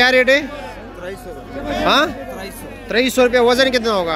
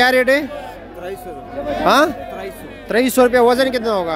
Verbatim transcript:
क्या रेट है? हाँ, तेईस सौ रुपया। वजन कितना होगा?